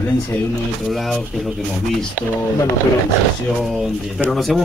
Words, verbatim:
violencia de uno y otro lado, que es lo que hemos visto, bueno, pero, de organización, de... pero nos hemos